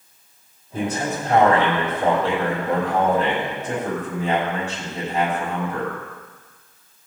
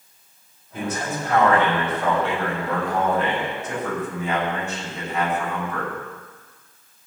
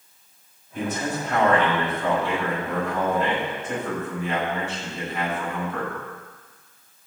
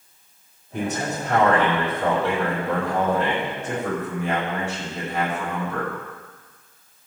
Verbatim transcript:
The intense power Amy felt later in Bird Holiday differed from the admiration he had had for Humbert.